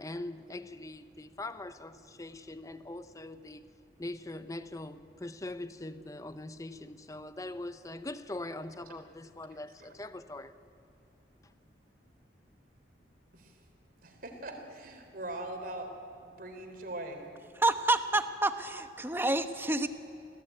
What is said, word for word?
And actually the Farmers Association and also the Nature, Natural Preservative uh, Organization. So that was a good story on top of this one that's a terrible story. We're all about bringing joy. Great.